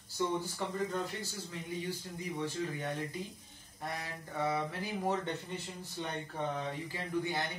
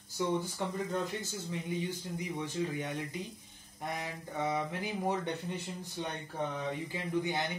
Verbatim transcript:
So this computer graphics is mainly used in the virtual reality, and uh, many more definitions, like uh, you can do the animation